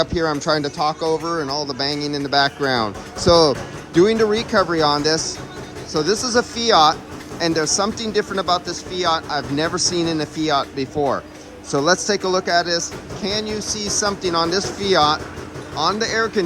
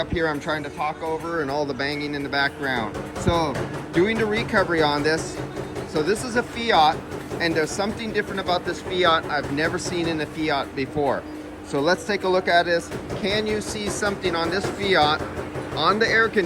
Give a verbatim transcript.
Up here I'm trying to talk over and all the banging in the background. So doing the recovery on this. So this is a Fiat, and there's something different about this Fiat I've never seen in a Fiat before. So let's take a look at this. Can you see something on this Fiat on the air conditioner?